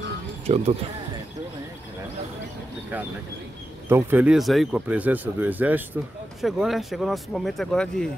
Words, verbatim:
Contou... Estão felizes aí com a presença do Exército? Chegou, né? Chegou o nosso momento agora de